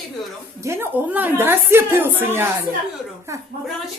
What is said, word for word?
Gene online ders yapıyorsun yani. Ders yapıyorum.